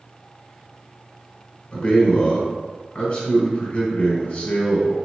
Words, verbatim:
a Bayne law absolutely prohibiting the sale of